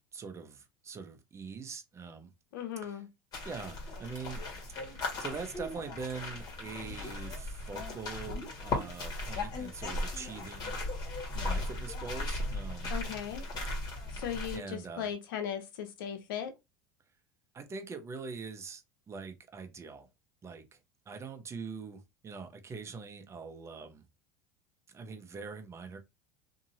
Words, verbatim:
sort of sort of ease. Um, mm-hmm. Yeah, I mean, so that's definitely been a focal uh, point yeah. in sort of achieving my fitness goals. Um, okay, so you and, just play uh, tennis to stay fit? I think it really is like ideal. Like I don't do, you know, occasionally I'll, um, I mean, very minor